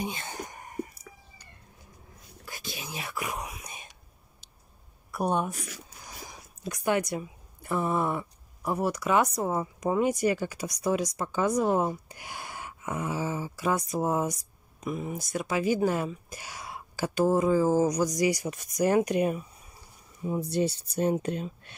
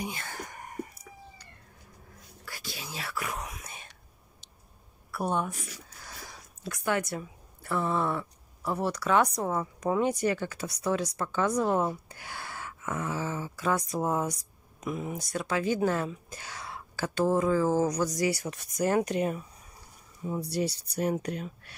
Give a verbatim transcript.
Какие они огромные. Класс. Кстати, а, вот красула. Помните, я как-то в сторис показывала? А, красула серповидная, которую вот здесь вот в центре, вот здесь в центре